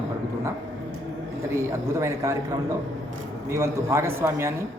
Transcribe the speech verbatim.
పలుకుతున్నాం. ఇంతటి అద్భుతమైన కార్యక్రమంలో మీ వంతు భాగస్వామ్యాన్ని